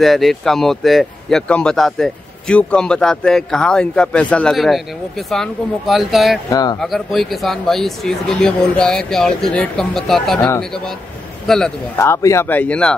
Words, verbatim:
हैं, रेट कम होते हैं या कम बताते हैं, क्यों कम बताते हैं, कहाँ इनका पैसा लग रहा है? नहीं, नहीं, वो किसान को मुकालता है। हाँ। अगर कोई किसान भाई इस चीज के लिए बोल रहा है कि आड़ती रेट कम बताता बिकने के बाद, गलत बात। आप यहाँ पे आइए ना,